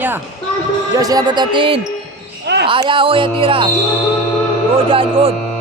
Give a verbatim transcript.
Jersey number thirteen. Ayaw, yan tira. Good, Jan, good.